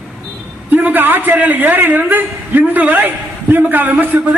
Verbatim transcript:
திமுக ஆட்சியர்கள் ஏறியிலிருந்து இன்று வரை திமுக விமர்சிப்பது